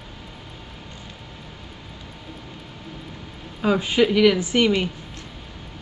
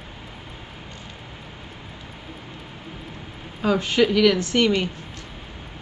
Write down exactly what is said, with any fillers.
Oh shit, he didn't see me.